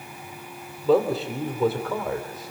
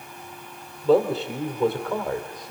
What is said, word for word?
Well, the shoe was a card.